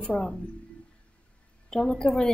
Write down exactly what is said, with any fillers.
from. Don't look over there.